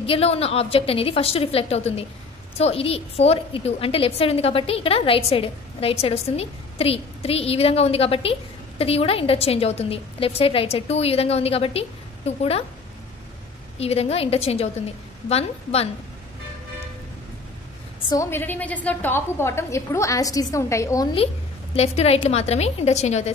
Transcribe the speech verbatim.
దగ్గరలో ఉన్న ఆబ్జెక్ట్ అనేది ఫస్ట్ రిఫ్లెక్ట్ అవుతుంది. సో ఇది ఫోర్ ఇటు అంటే లెఫ్ట్ సైడ్ ఉంది కాబట్టి ఇక్కడ రైట్ సైడ్ రైట్ సైడ్ వస్తుంది. త్రీ త్రీ ఈ విధంగా ఉంది కాబట్టి త్రీ కూడా ఇంటర్చేంజ్ అవుతుంది left side right side. Two ఈ విధంగా ఉంది కాబట్టి టూ కూడా ఈ విధంగా ఇంటర్చేంజ్ అవుతుంది. One one. So mirror ఇమేజెస్లో top bottom ఎప్పుడు యాజ్ ఇట్ ఈస్గా ఉంటాయి, ఓన్లీ లెఫ్ట్ రైట్లు మాత్రమే ఇంటర్చేంజ్ అవుతాయి.